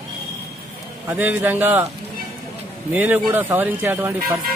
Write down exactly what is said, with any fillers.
అదేవిధంగా నేను కూడా సవరించేటువంటి పరిస్థితి